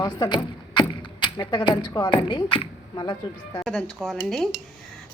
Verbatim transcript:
అవస్థగా మెత్తగా దంచుకోవాలండి. మళ్ళీ చూపిస్తా దంచుకోవాలండి.